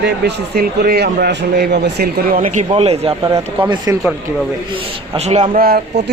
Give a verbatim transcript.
বেশি সেল করে আমরা আসলে এইভাবে সেল করি। অনেকেই বলে যে আপনারা এত কমে সেল করেন কীভাবে। আসলে আমরা প্রতি